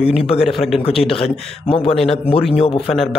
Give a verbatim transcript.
yu ni bëgg def rek dañ ko ciy dëxëñ moom gone nag Mourinho bu Fenerbahçe